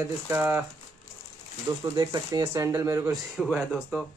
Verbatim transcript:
जिसका दोस्तों देख सकते हैं सैंडल मेरे को रिसीव हुआ है दोस्तों।